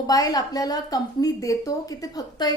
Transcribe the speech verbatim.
mobile आपल्याला company देतो की ते फक्त